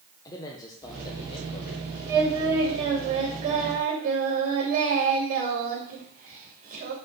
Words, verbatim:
and then just thought at the end of it.